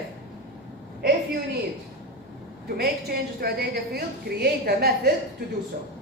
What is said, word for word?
If you need to make changes to a data field, create a method to do so.